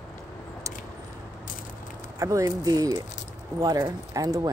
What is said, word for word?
I believe the water and the wind